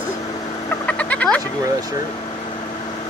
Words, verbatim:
Huh? She can wear that shirt.